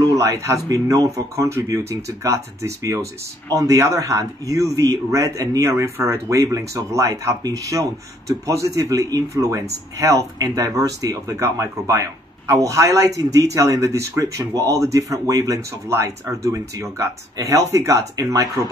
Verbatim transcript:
Blue light has been known for contributing to gut dysbiosis. On the other hand, U V, red and near-infrared wavelengths of light have been shown to positively influence health and diversity of the gut microbiome. I will highlight in detail in the description what all the different wavelengths of light are doing to your gut. A healthy gut and microbiome